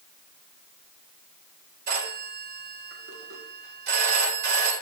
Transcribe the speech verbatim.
(no speech)